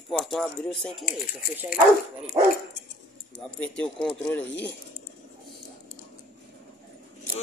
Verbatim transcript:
O portão abriu sem querer, deixa eu fechar ele. Pera aí. Eu apertei o controle aí.